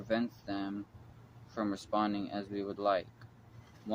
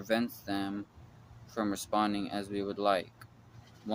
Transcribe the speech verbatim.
prevents them from responding as we would like.